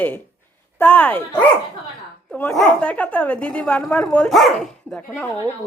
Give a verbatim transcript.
তাই তোমাকে দেখাতে হবে, দিদি বারবার বলছে। দেখো না ও